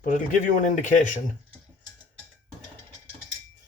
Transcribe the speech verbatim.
but it'll give you an indication.